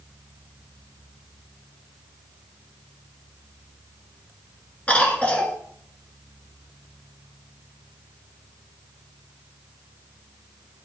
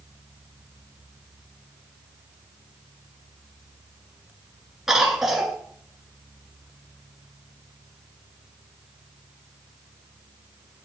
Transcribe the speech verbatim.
(no speech)